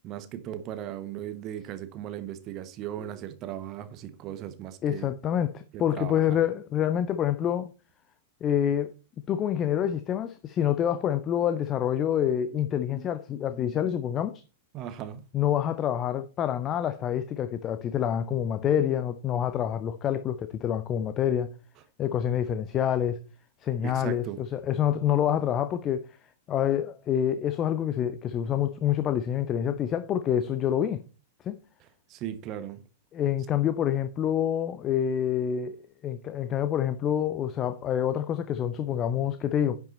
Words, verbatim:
Más que todo para uno dedicarse como a la investigación, hacer trabajos y cosas más que, Exactamente, que porque pues trabajar. re- realmente, por ejemplo, eh, tú como ingeniero de sistemas, si no te vas, por ejemplo, al desarrollo de inteligencia arti- artificial, supongamos, Ajá, no vas a trabajar para nada la estadística que te- a ti te la dan como materia, no, no vas a trabajar los cálculos que a ti te lo dan como materia, ecuaciones diferenciales, señales, o exacto. sea, eso no, no lo vas a trabajar porque a ver, eh, eso es algo que se, que se usa mucho, mucho para el diseño de inteligencia artificial porque eso yo lo vi, ¿sí? Sí, claro. En cambio, por ejemplo, eh, en, ca- en cambio, por ejemplo, o sea, hay otras cosas que son, supongamos, ¿qué te digo?